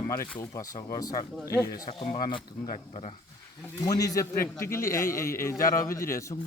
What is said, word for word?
আমার একটা উপাসক সাকম বাগানত গাছ পারা মনি যে প্র্যাকটিক্যালি এই এই যারা বিদিরে